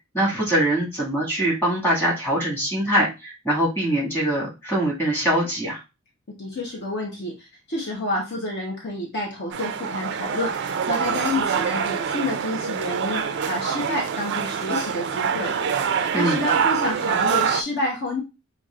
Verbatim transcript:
那负责人怎么去帮大家调整心态，然后避免这个氛围变得消极啊？的确是个问题。这时候啊，负责人可以带头做复盘讨论，和大家一起呢理性的分析原因，把失败当成学习的机会。同时呢，分享行业失败后